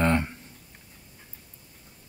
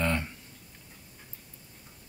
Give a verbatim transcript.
uh,